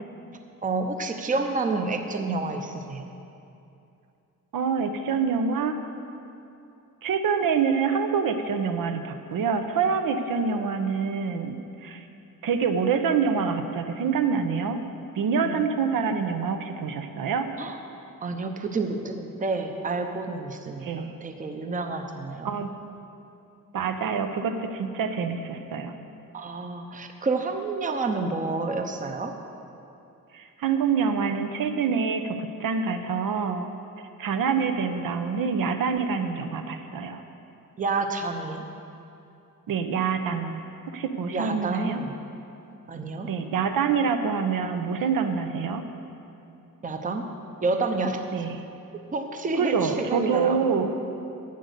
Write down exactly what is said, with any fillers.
어 혹시 기억나는 액션 영화 있으세요? 어 액션 영화? 최근에는 한국 액션 영화를 봤고요. 서양 액션 영화는 되게 오래전 영화가 갑자기 생각나네요. 미녀 삼총사라는 영화 혹시 보셨어요? 아니요. 보진 못했는데 알고는 있습니다. 네. 되게 유명하잖아요. 어 맞아요. 그것도 진짜 재밌었어요. 아 그럼 한국 영화는 뭐였어요? 한국 영화는 최근에 저 극장 가서 강하늘 배우 나오는 야당이라는 영화 봤어요. 야장이요? 네, 야당. 혹시 보셨나요? 야당? 아니요. 네, 야당이라고 하면 뭐 생각나세요? 야당? 여당, 야당. 네. 혹시 그죠? 생각나요? 저도